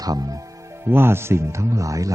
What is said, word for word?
ธรรมว่าสิ่งทั้งหลายเห